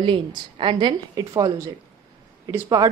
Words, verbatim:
lanes, and then it follows it. It is part